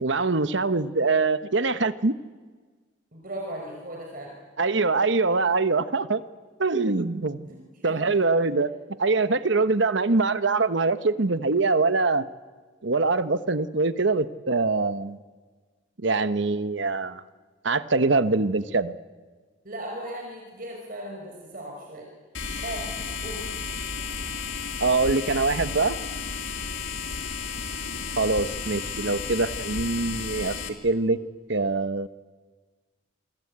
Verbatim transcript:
ومعاهم المشعوذ آه... يانا يا خالتي. برافو عليك، هو ده فعلا. ايوه ايوه ايوه. طب حلو قوي ده. ايوه انا فاكر الراجل ده، مع اني ما اعرف، لا اعرف، ما اعرفش اسمه في الحقيقه ولا ولا اعرف اصلا اسمه ايه كده، بس آه... يعني آه... قعدت اجيبها بال... بالشبه. لا هو يعني جاب فعلا بس صعب شويه. ها قول. اه اقول لك انا واحد بقى. خلاص ماشي، لو كده خليني افتكر لك آه...